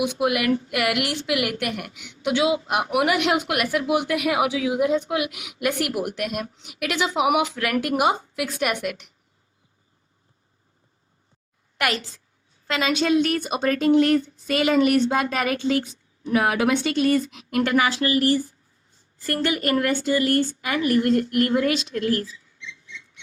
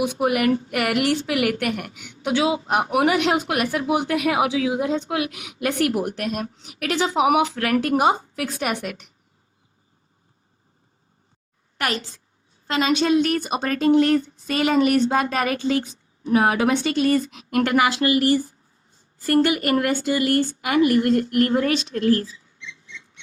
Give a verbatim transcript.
उसको lent lease पे लेते हैं, तो जो ओनर है उसको लेसर बोलते हैं और जो यूजर है उसको लेसी बोलते हैं। It is a form of renting of fixed asset. Types: financial lease, operating lease, cell and lease back, direct lease, domestic lease, international lease, single investor lease and leveraged lease.